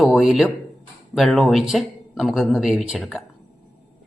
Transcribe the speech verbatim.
ഓയിലും വെള്ളം ഒഴിച്ച് നമുക്കിതൊന്ന് വേവിച്ചെടുക്കാം.